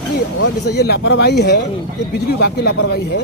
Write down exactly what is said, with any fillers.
और जैसे ये लापरवाही है, ये बिजली विभाग की लापरवाही है।